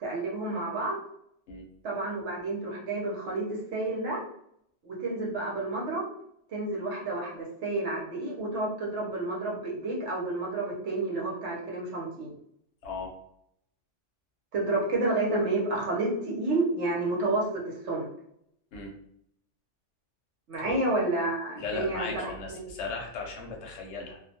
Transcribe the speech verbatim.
تقلبهم مع بعض مم. طبعا. وبعدين تروح جايب الخليط السائل ده، وتنزل بقى بالمضرب، تنزل واحدة واحدة السائل على الدقيق، وتقعد تضرب بالمضرب بإيديك أو بالمضرب التاني اللي هو بتاع الكريم شانتيه. اه. تضرب كده لغاية ما يبقى خليط تقيل، يعني متوسط السمك. مم. معايا ولا لا لا، الدنيا معاكي، سرحت انا س- منك؟ سرحت عشان بتخيلها.